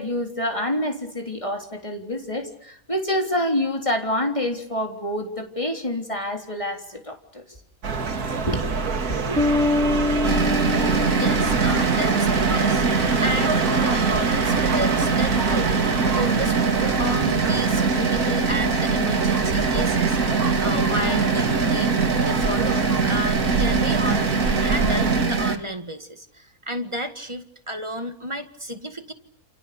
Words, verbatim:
reduce the unnecessary hospital visits, which is a huge advantage for both the patients as well as the doctors. Yes, uh, that's nice. And uh, hospitals that could focus more on these critical and the emergency cases uh, while keeping the follow-up and can be hard to handle in the online basis. And that shift alone might significantly